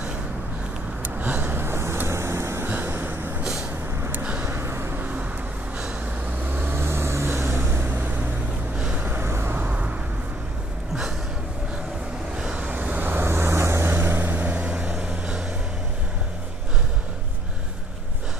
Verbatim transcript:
(no speech)